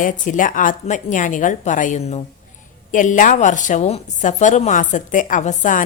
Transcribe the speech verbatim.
ചില ആത്മജ്ഞാനികൾ പറയുന്നു. എല്ലാ വർഷവും സഫർ മാസത്തെ അവസാന